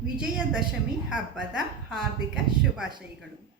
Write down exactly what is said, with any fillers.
ವಿಜಯದಶಮಿ ಹಬ್ಬದ ಹಾರ್ದಿಕ ಶುಭಾಶಯಗಳು.